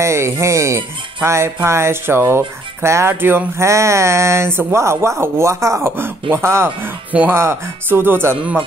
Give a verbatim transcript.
嘿嘿，拍拍手 ，clap your hands， 哇哇哇哇哇，速度怎么